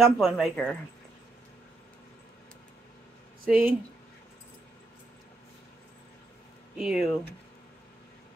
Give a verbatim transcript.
dumpling maker. See? You